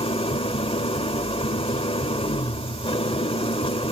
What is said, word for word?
(no speech)